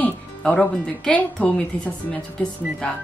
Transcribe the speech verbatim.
여러분들께 도움이 되셨으면 좋겠습니다.